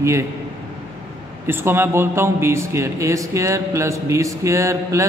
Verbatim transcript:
ये इसको मैं बोलता हूँ बी स्क्वायर, ए square plus B square plus